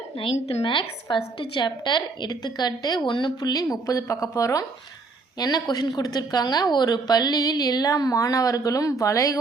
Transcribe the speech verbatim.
Ninth maths first chapter எடுத்துக்காட்டு ஒன்று புள்ளி முப்பது பார்க்க போகிறோம். என்ன கொஷின் கொடுத்துருக்காங்க? ஒரு பள்ளியில் எல்லா மாணவர்களும் வளைகோல்